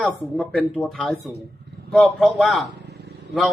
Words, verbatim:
สูงมาเป็นตัวท้ายสูงก็เพราะว่าเรา